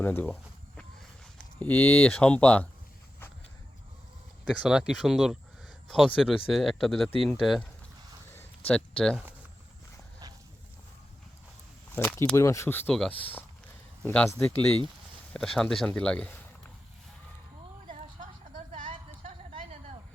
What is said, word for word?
দেব। এ শম্পা দেখছো না কি সুন্দর ফলসে রয়েছে, একটা দুটা তিনটা চারটা, কি পরিমাণ সুস্থ গাছ, গাছ দেখলেই একটা শান্তি শান্তি লাগে।